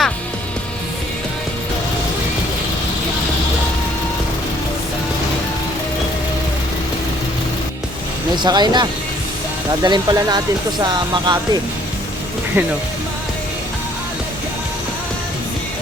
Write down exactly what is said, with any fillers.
May sakay na. Dadalhin pala natin to sa Makati. Ano?